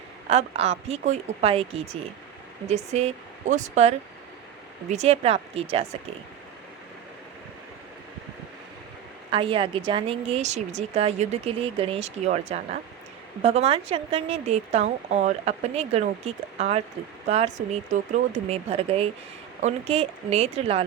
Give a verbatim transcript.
अब आप ही कोई उपाय कीजिए जिससे उस पर विजय प्राप्त की जा सके। आइए आगे जानेंगे शिव जी का युद्ध के लिए गणेश की ओर जाना। भगवान शंकर ने देवताओं और अपने गणों की आर्त पुकार सुनी तो क्रोध में भर गए। उनके नेत्र लाल